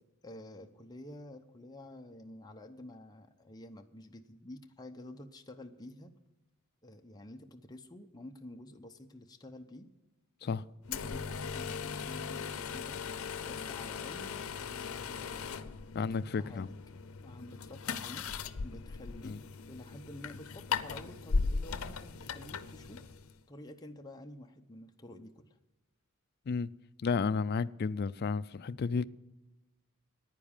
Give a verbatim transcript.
آآ الكلية الكلية يعني على قد ما هي ما مش بتدّيك حاجة تقدر تشتغل بيها. آآ يعني اللي أنت بتدرسه ممكن جزء بسيط اللي تشتغل بيه، صح. جزء بسيط اللي تدرسه، بس على الأقل عندك بتفتح فكرة. عينيك، عم بتفتح عينيك، بتخلّيك إمم. إلى حدٍ ما بتحطّك على أول الطريق، اللي هو مثلًا تخلّيك تشوف طريقك أنت بقى أنهي واحد من الطرق دي كلّها. إمم. لأ، أنا معاك جدًا فعلًا في الحتّة دي.